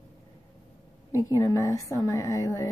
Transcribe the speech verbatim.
making a mess on my eyelid.